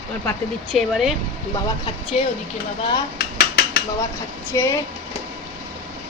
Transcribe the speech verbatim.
আমার পাতে দিচ্ছে এবারে বাবা খাচ্ছে ওদিকে বাবা বাবা খাচ্ছে